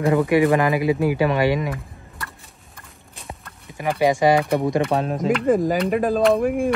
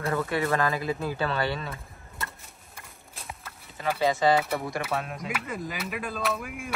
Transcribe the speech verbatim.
घर के बनाने के लिए इतनी ईंटें मंगाई इनने, इतना पैसा है कबूतर पालने से। लैंटर डलवाओगे कि